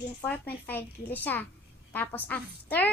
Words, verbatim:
four point five kilo siya. Tapos after